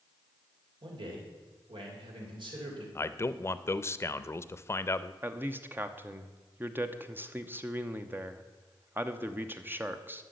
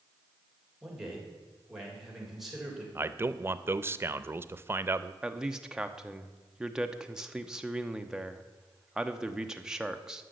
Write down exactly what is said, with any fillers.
I don't want those scoundrels to find out. At least, Captain, your dead can sleep serenely there, out of the reach of sharks.